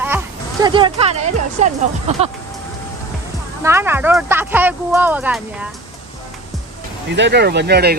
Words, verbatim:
哎，这地儿看着也挺瘆得慌，哪哪都是大开锅，我感觉。你在这儿闻着这个。